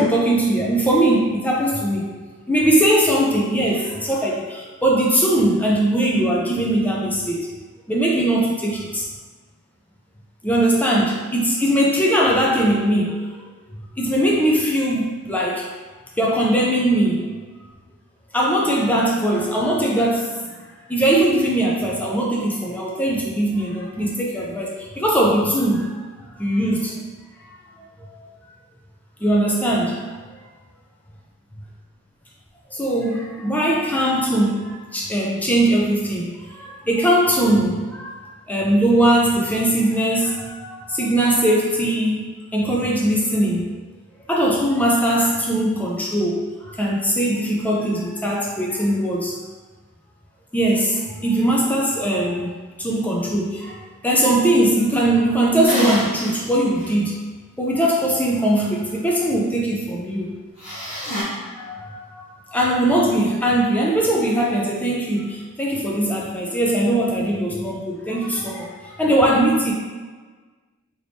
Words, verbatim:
talking to you. And for me, it happens to me. You may be saying something, yes, it's not like it. But the tone and the way you are giving me that message, they make me not to take it. You understand? It's, it may trigger another thing in me. It may make me feel like you're condemning me. I will not take that voice. I will not take that. If you're even giving me advice, I will not take it from you. I will tell you to leave me alone. Please take your advice. Because of the tone you used. You understand? So, why calm tone ch- um, change everything? A calm tone um, lowers defensiveness, signals safety, encourage listening. Adults who masters tone control can say difficult things without creating words. Yes, if you master um, tone control, there are some things you can you can tell someone the truth, what you did, but without causing conflict. The person will take it from you and will not be angry. And the person will be happy and say, "Thank you, thank you for this advice. Yes, I know what I did was not good. Thank you so much." And they will admit it.